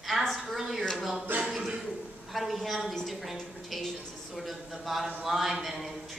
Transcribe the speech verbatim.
asked earlier, well, what do we do, how do we handle these different interpretations is sort of the bottom line then in